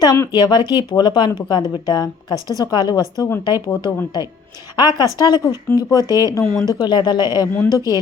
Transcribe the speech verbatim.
జీవితం ఎవరికీ పూలపానుపు కాదు బిడ్డ. కష్ట సుఖాలు వస్తూ ఉంటాయి, పోతూ ఉంటాయి. ఆ కష్టాలకు కుంగిపోతే నువ్వు ముందుకు లేదా ముందుకు